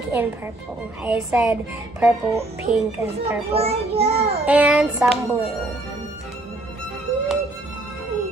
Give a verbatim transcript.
and purple. I said purple, pink is purple. And some blue.